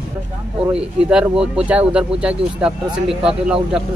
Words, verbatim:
और इधर वो पूछा, उधर पूछा कि उस डॉक्टर से लिखवा के लाओ, उस डॉक्टर